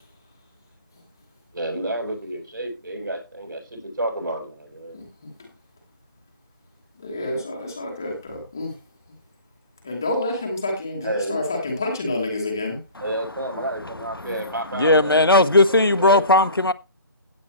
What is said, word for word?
Then now look at your shape. They ain't got, they ain't got shit to talk about. Yeah, it's not, it's not good though. Mm. And don't let him fucking hey, start fucking punching on niggas again. Yeah, man, that was good seeing you, bro. Problem came out.